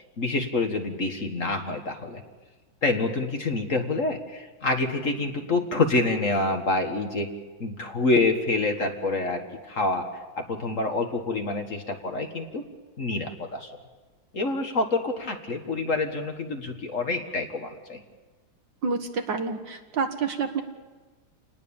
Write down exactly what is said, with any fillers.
বিশেষ করে যদি দেশি না হয় তাহলে। তাই নতুন কিছু নিতে হলে আগে থেকে কিন্তু তথ্য জেনে নেওয়া বা এই যে ধুয়ে ফেলে তারপরে আরকি খাওয়া আর প্রথম বার অল্প পরিমাণে চেষ্টা করাই কিন্তু নিরাপদ আসলে। এভাবে সতর্ক থাকলে পরিবারের জন্য কিন্তু ঝুঁকি অনেকটাই কমানো যায়। বুঝতে পারলাম। তো আজকে আসলে আপনি